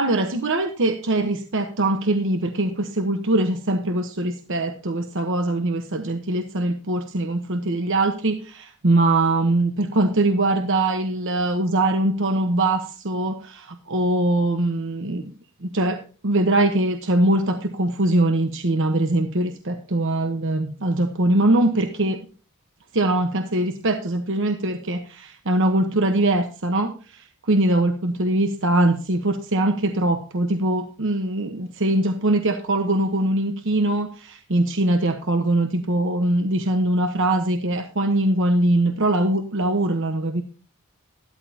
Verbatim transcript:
Allora, sicuramente c'è il rispetto anche lì, perché in queste culture c'è sempre questo rispetto, questa cosa, quindi questa gentilezza nel porsi nei confronti degli altri, ma mh, per quanto riguarda il eh, usare un tono basso o mh, cioè, vedrai che c'è molta più confusione in Cina, per esempio, rispetto al, al Giappone, ma non perché sia una mancanza di rispetto, semplicemente perché è una cultura diversa, no? Quindi da quel punto di vista, anzi, forse anche troppo, tipo, mh, se in Giappone ti accolgono con un inchino, in Cina ti accolgono tipo mh, dicendo una frase che è Huan Yin Guan Lin, però la, u- la urlano, capito?